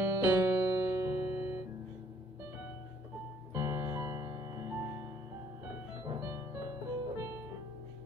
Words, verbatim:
(no speech)